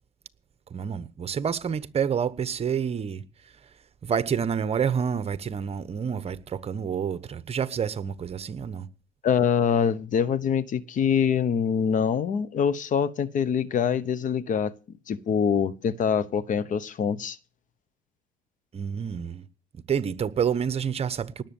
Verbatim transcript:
Como é o nome? Você basicamente pega lá o P C e vai tirando a memória RAM, vai tirando uma, vai trocando outra. Tu já fizesse alguma coisa assim ou não? Ah, devo admitir que não, eu só tentei ligar e desligar, tipo, tentar colocar em outras fontes. Hum, entendi. Então, pelo menos a gente já sabe que o